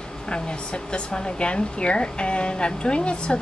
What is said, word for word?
I'm going to set this one again here, and I'm doing it so that